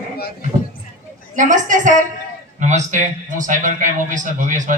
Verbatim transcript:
નમસ્તે સર. નમસ્તે, હું સાયબર ક્રાઇમ ઓફિસર ભવ્યેશ